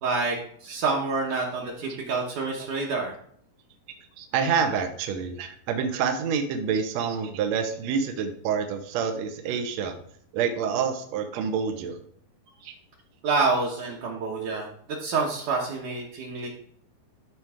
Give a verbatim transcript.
like somewhere not on the typical tourist radar. I have actually. I've been fascinated by some of the less visited parts of Southeast Asia, like Laos or Cambodia. Laos and Cambodia. That sounds fascinatingly.